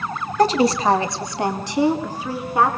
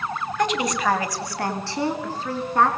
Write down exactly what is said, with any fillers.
Each of these pirates will spend two or three thousand